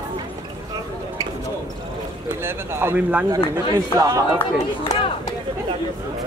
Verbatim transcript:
Oh, mit dem langen Ring, nicht mit dem Flacher, okay.